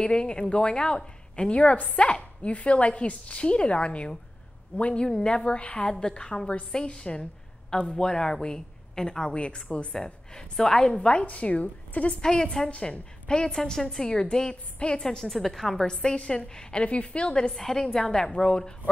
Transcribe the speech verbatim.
dating and going out, and you're upset. You feel like he's cheated on you when you never had the conversation of what are we and are we exclusive? So I invite you to just pay attention. Pay attention to your dates, pay attention to the conversation, and if you feel that it's heading down that road or